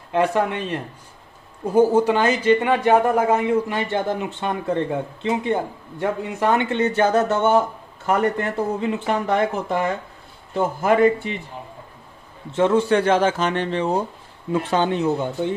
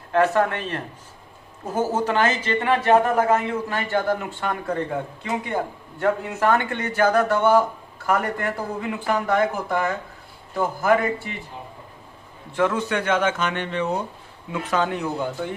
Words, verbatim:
ऐसा नहीं है, वो उतना ही जितना ज़्यादा लगाएंगे उतना ही ज़्यादा नुकसान करेगा। क्योंकि जब इंसान के लिए ज़्यादा दवा खा लेते हैं तो वो भी नुकसानदायक होता है। तो हर एक चीज़ ज़रूरत से ज़्यादा खाने में वो नुकसान ही होगा। तो